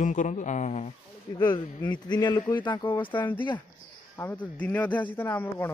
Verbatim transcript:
zoom करंतु ये तो नीतिदिनिया लोक ही अवस्था एमती का आम तो दिन अधे आसी आम कौन